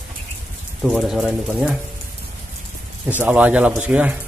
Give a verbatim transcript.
Tuh ada suara indukannya. Insya Allah aja lah bosku ya.